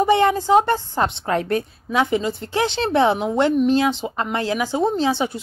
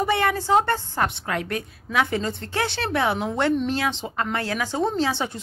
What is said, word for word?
Obayani so be subscribe na fe notification bell no when me so amaye na se wo me so